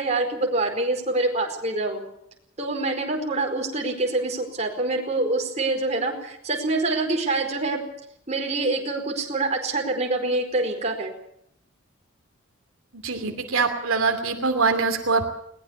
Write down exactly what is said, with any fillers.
यार कि भगवान ने इसको मेरे पास भेजा हो। तो मैंने ना थोड़ा उस तरीके से भी सोचा, तो मेरे को उससे जो है ना सच में ऐसा लगा कि शायद जो है मेरे लिए एक कुछ थोड़ा अच्छा करने का भी एक तरीका है। जी, देखिए आपको लगा कि भगवान ने उसको अब